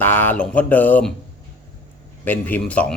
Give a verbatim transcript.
ตาหลวงพ่อเดิมเป็นพิมพ์สอง